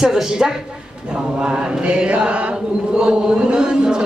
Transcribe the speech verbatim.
시작. 너와 내가 꿈꿔오는